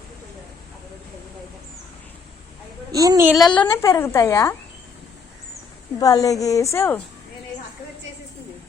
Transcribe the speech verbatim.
ఈ నీళ్ళల్లోనే పెరుగుతాయా? భలే గీసావు.